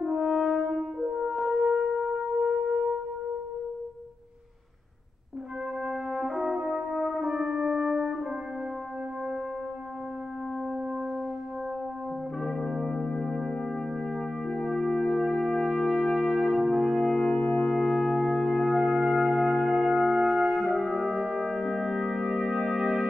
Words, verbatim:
(no speech)